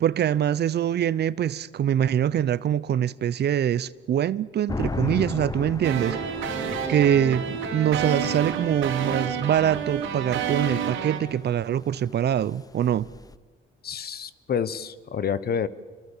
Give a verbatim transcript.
Porque además eso viene, pues, como imagino que vendrá como con especie de descuento, entre comillas, o sea, tú me entiendes, que nos sa- sale como más barato pagar todo en el paquete que pagarlo por separado, ¿o no? S- Pues habría que ver.